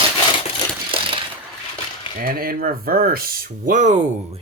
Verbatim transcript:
And in reverse, whoa!